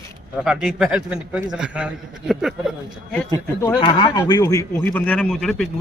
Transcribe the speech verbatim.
ਸਾਡੀ ਪਹਿਲ ਤੇ ਨਿਕਲ ਗਈ ਸਰਕਾਰਾਂ ਦੀ ਦੋਹੇ ਆਹ ਉਹੀ ਉਹੀ ਉਹੀ ਬੰਦਿਆਂ ਨੇ ਜਿਹੜੇ